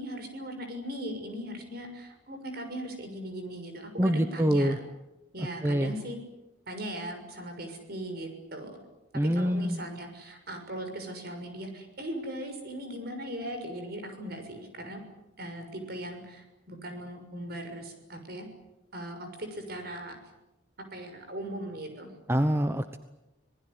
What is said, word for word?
harusnya warna ini, ini harusnya, oh makeupnya harus kayak gini-gini gitu. Aku Oh kadang gitu, tanya, ya kadang oke. sih tanya ya sama bestie gitu. Tapi kalau Mmm. misalnya upload ke sosial media, "Eh guys, ini gimana ya?" Kayak gini-gini, aku nggak sih. Karena eh, tipe yang bukan mengumbar s- apa ya, eh, outfit secara apa ya umum gitu. Ah, oke.